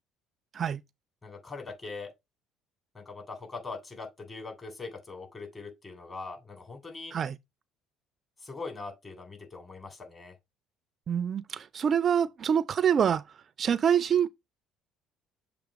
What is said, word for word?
はい。なんか彼だけ、なんかまた他とは違った留学生活を送れてるっていうのが、なんかほんとにはい。すごいなっていうのは見てて思いましたね。うーん、それは、その彼は社会人